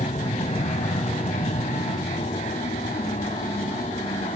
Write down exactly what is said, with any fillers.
(no speech)